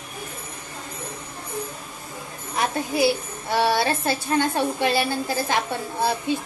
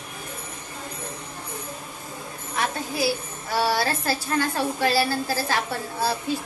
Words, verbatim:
आता हे रस्सा छान असा उकळल्यानंतरच आपण फिश